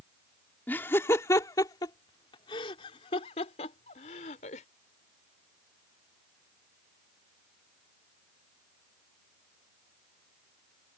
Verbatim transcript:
(no speech)